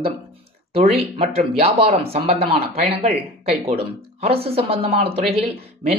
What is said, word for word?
தொழில் மற்றும் வியாபாரம் சம்பந்தமான பயணங்கள் கைகூடும். அரசு சம்பந்தமான துறைகளில்